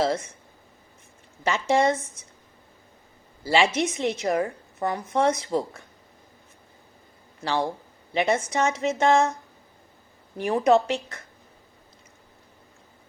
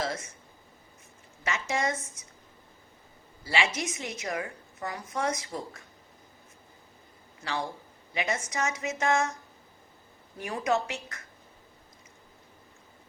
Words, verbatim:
Baptist legislature from first book. Now let us start with the new topic.